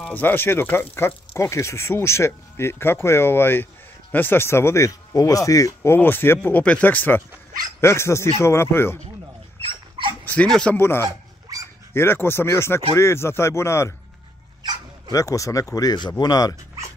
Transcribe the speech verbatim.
Znaš, Edo, ka, ka, kolike su suše i kako je ovaj nestašica vode, ovo ja, si, ovo si je opet ekstra, ekstra si to ovo napravio. Snimio sam bunar i rekao sam još neku riječ za taj bunar. Rekao sam neku riječ za bunar.